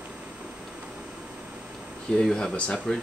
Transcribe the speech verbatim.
Here you have a separate